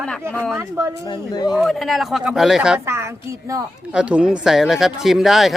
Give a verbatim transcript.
หมักมอนโอ้ยนั่นแหละขวากระบอกภาษาอังกฤษเนาะเอาถุงใส่เลยครับชิมได้